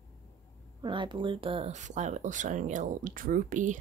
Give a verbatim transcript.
I believe the flywheel is starting to get a little droopy.